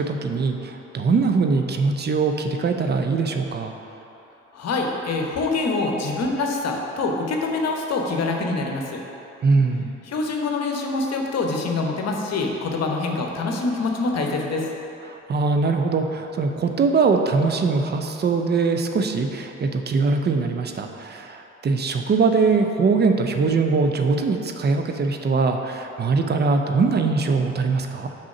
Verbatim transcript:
る時に、どんな風に気持ちを切り替えたらいいでしょうか？はい、えー方言を自分らしさと受け止め直すと気が楽になります。うん。標準語の練習もしておくと自信が持てますし、言葉の変化を楽しむ気持ちも大切です。ああ、なるほど。その言葉を楽しむ発想で少し、えっと、気が楽になりました。で、職場で方言と標準語を上手に使い分けている人は、周りからどんな印象を持たれますか？